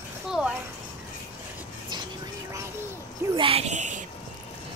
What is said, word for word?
Four. Tell me when you're ready. You ready?